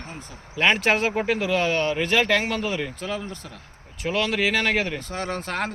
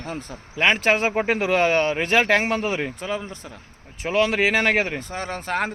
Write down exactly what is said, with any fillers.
ಹಾಂ sir plant charger ಕೊಟ್ಟಿಂದ್ರು result ಹೆಂಗೆ ಬಂದದ್ರಿ? ಚಲೋ ಬಂದ್ರಿ ಸರ್. ಚಲೋ ಅಂದ್ರೆ ಏನೇನಾಗ್ಯದ್ರಿ ಸರ್? ಒಂದು